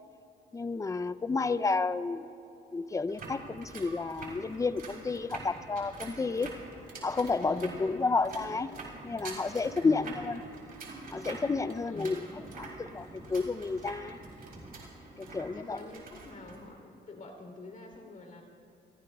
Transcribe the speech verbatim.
Nhưng mà cũng may là, kiểu như, khách cũng chỉ là nhân viên của công ty, họ đặt cho công ty ấy, họ không phải bỏ tiền túi của họ ra ấy, nên là họ dễ chấp nhận hơn. Họ sẽ chấp nhận hơn là những khách hàng tự bỏ tiền túi của mình ra, kiểu, kiểu như vậy. Khách hàng họ tự bỏ tiền túi ra xong rồi là